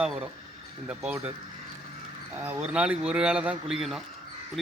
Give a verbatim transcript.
வரும் இந்த பவுடர். ஒரு நாளைக்கு ஒரு வேளை தான் குளிக்கணும்.